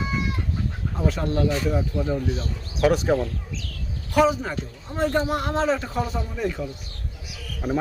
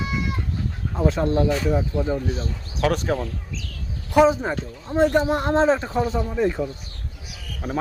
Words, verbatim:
আবার আল্লাহ একবারে অল্লি যাবো। খরচ কেমন? খরচ না তো আমার আমার একটা খরচ, আমার এই খরচ।